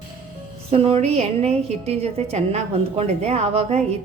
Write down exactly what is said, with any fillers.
So ನೋಡಿ, ಎಣ್ಣೆ ಹಿಟ್ಟಿನ ಜೊತೆ ಚೆನ್ನಾಗಿ ಹೊಂದ್ಕೊಂಡಿದೆ. ಆವಾಗ ಈ